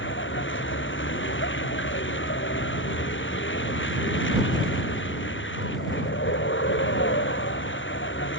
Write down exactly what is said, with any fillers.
(no speech)